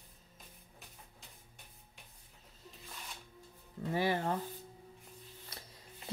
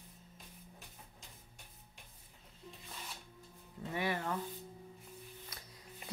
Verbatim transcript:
Now